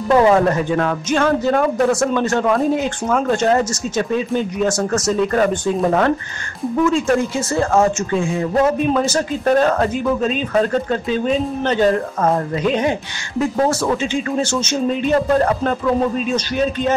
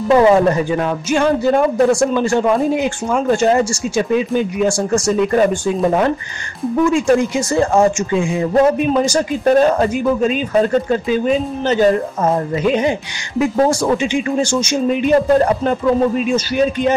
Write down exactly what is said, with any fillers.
बवाल है जनाब। जी हाँ जनाब, दरअसल मनीषा रानी ने एक स्वांग रचाया जिसकी चपेट में जिया शंकर से लेकर अभिषेक मलान बुरी तरीके से आ चुके हैं। वह भी मनीषा की तरह अजीबोगरीब हरकत करते हुए नजर आ रहे हैं। Big boss O T T to ने सोशल मीडिया पर अपना प्रोमो वीडियो शेयर किया